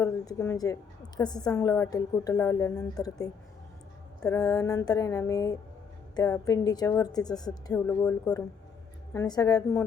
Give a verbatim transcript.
म्हणजे कसं चांगलं वाटेल कुठं लावल्यानंतर ते. तर नंतर आहे ना मी त्या पिंडीच्या वरतीच असं ठेवलं गोल करून. आणि सगळ्यात मोठं